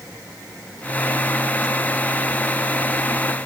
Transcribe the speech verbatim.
(no speech)